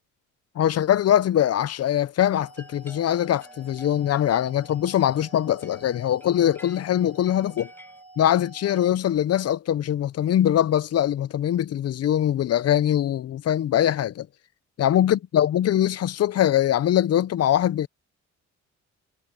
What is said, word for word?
هو شغال دلوقتي بقى عش... فاهم على التلفزيون، عايز يطلع في التلفزيون يعمل اعلانات. هو بص، ما عندوش مبدأ في الاغاني. هو كل كل حلمه وكل هدفه انه عايز يتشهر ويوصل للناس اكتر، مش المهتمين بالراب بس، لا، اللي مهتمين بالتلفزيون وبالاغاني وفاهم باي حاجه. يعني ممكن، لو ممكن يصحى الصبح يعمل لك دويتو مع واحد.